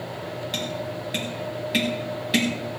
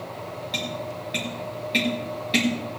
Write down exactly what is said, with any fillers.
(no speech)